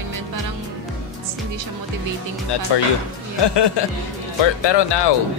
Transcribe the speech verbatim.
Parang hindi siya motivating. Not for you. Yeah. for, pero now,